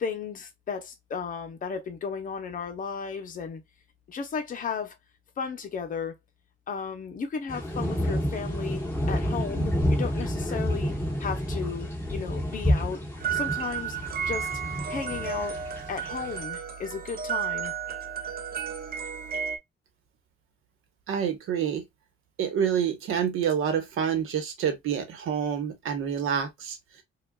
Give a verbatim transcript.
things that's um, that have been going on in our lives, and just like to have fun together. Um, you can have fun with your family at home. You don't necessarily have to, you know, be out. Sometimes just hanging out at home is a good time. I agree. It really can be a lot of fun just to be at home and relax.